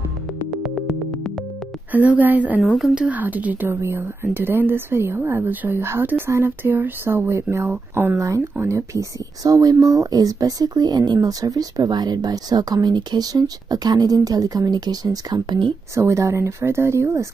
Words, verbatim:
Hello guys, and welcome to How to Tutorial, and today in this video I will show you how to sign up to your SoulWebMail online on your P C. SoulWebMail is basically an email service provided by Soul Communications, a Canadian telecommunications company. So without any further ado, let's